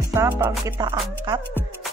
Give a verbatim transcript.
bisa, baru kita angkat